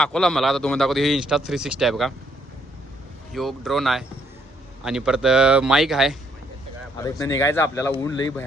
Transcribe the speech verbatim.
दाखवला मला, आता तुम्हाला दाखवतो. हे इंस्टा थ्री सिक्स्टी आहे बघा. योग ड्रोन आहे आणि परत माईक आहे. आता इथं निघायचं आपल्याला. ऊन लई भया